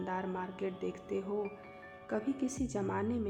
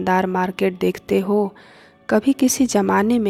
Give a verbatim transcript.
दार मार्केट देखते हो, कभी किसी ज़माने में